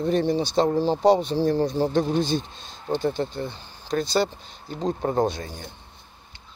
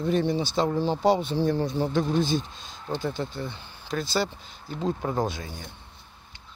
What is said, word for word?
Временно ставлю на паузу, мне нужно догрузить вот этот прицеп, и будет продолжение.